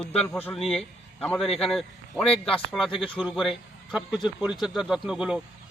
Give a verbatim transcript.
উদ্যান ফসল নিয়ে আমাদের এখানে অনেক গাছপালা থেকে শুরু করে সব কিছুর পরিচর্যার যত্নগুলো